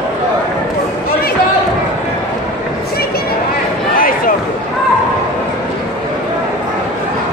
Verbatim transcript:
Nice,